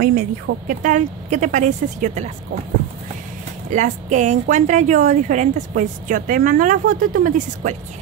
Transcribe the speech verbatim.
y me dijo, ¿qué tal? ¿Qué te parece si yo te las compro? Las que encuentre yo diferentes, pues yo te mando la foto y tú me dices cuál quieres.